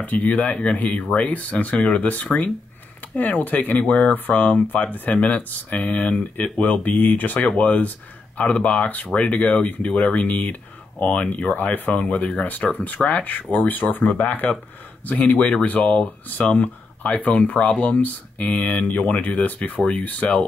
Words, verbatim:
After you do that, you're going to hit erase, and it's going to go to this screen. And it will take anywhere from five to ten minutes, and it will be just like it was, out of the box, ready to go. You can do whatever you need on your iPhone, whether you're going to start from scratch or restore from a backup. It's a handy way to resolve some iPhone problems, and you'll want to do this before you sell